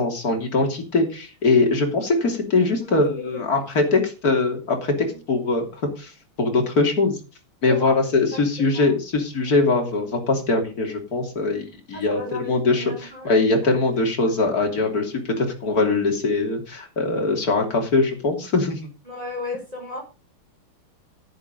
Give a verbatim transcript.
son identité. Et je pensais que c'était juste euh, un prétexte, euh, un prétexte pour, euh, pour d'autres choses. Mais voilà, ce, ce sujet, ce sujet va, va, va pas se terminer, je pense. Euh, Il il y a tellement de choses, il y a tellement de choses à, à dire dessus. Peut-être qu'on va le laisser euh, sur un café, je pense. Ouais, ouais, sûrement.